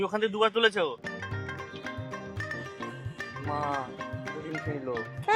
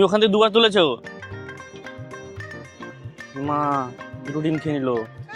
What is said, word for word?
ওখান থেকে দুবার তুলেছো মা, দুটো ডিম খেয়ে নিলো।